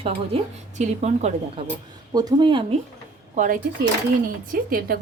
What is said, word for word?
সহজে চিলি পন করে দেখাবো। প্রথমেই আমি কড়াইতে তেল দিয়ে নিয়েছি। তেলটা